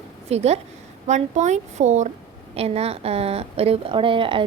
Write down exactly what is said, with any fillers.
figure one point four എന്ന ഒരു അവിടെ